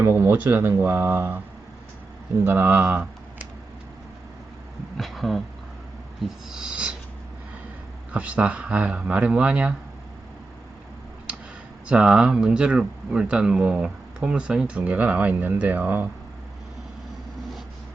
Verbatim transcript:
먹으면 어쩌자는 거야, 인간아. 갑시다. 아유, 말해 뭐하냐. 자, 문제를 일단 뭐 포물선이 두 개가 나와 있는데요.